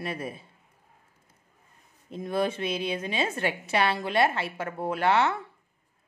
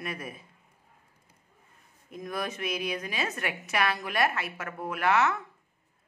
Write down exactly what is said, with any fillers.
என்னது inverse variation is rectangular hyperbola